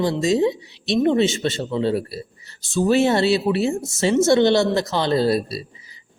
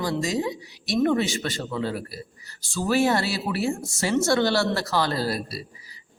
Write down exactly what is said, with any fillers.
வந்து இன்னொரு ஸ்பெஷல் கொண்டு இருக்குது. சுவையை அறியக்கூடிய சென்சர்கள் அந்த காலில் இருக்குது.